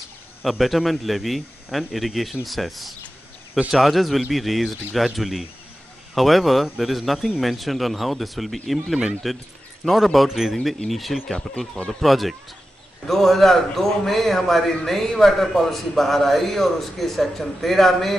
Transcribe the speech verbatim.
a betterment levy and irrigation cess. The charges will be raised gradually. However, there is nothing mentioned on how this will be implemented, nor about raising the initial capital for the project. दो हज़ार दो में हमारी नई water policy बाहर आई और उसके section तेरह में